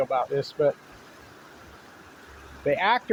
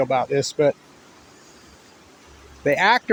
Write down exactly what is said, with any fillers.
about this, but the actor